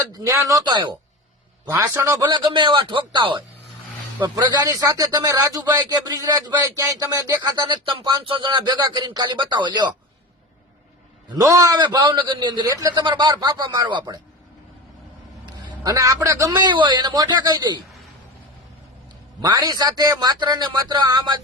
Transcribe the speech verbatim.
ન્યા નહોતો આવ્યો. ભાષણો ભલે ગમે એવા ઠોકતા હોય, પણ પ્રજાની સાથે તમે રાજુભાઈ કે બ્રિજરાજભાઈ ક્યાંય તમે દેખાતા નથી. તમે પાંચસો જણા ભેગા કરીને ખાલી બતાવો, લ્યો નો આવે ભાવનગર ની અંદર, એટલે તમારે બાર ફાફા મારવા પડે. અને આપણે ગમે હોય એને મોઢે કહી દઈએ. મારી સાથે માત્ર ને માત્ર આમ